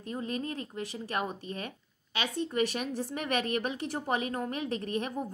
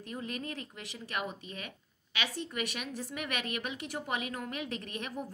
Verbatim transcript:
Linear equation क्या होती है? ऐसी इक्वेशन जिसमें वेरिएबल की जो पॉलिनोमियल डिग्री है वो